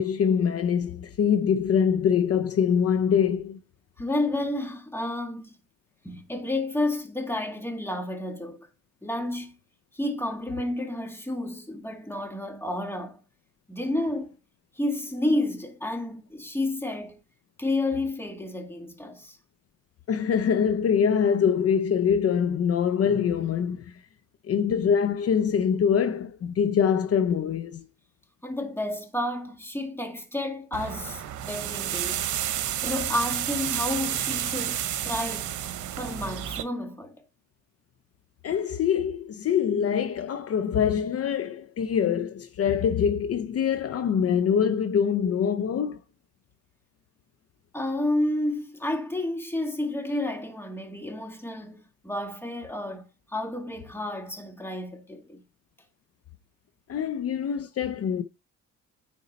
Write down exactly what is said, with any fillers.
She managed three different breakups in one day. Well, well, um, at breakfast, the guy didn't laugh at her joke. Lunch, he complimented her shoes but not her aura. Dinner, he sneezed and she said, clearly fate is against us. Priya has officially turned normal human interactions into a disaster movies. And the best part, she texted us between days, you know, asking how she should try for maximum effort. And see, see, like a professional tier strategic, is there a manual we don't know about? Um, I think she's secretly writing one, maybe emotional warfare or how to break hearts and cry effectively. And you know, step